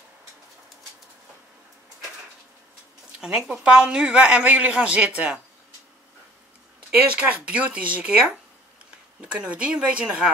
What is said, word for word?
En ik bepaal nu waar en waar jullie gaan zitten. Eerst krijg ik beauty eens een keer. Dan kunnen we die een beetje in de gaten